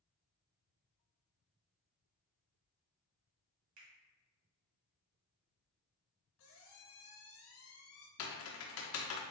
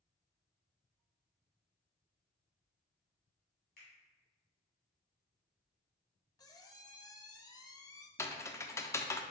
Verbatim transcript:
(no speech)